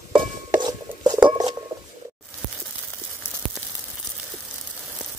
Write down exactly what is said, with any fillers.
(no speech)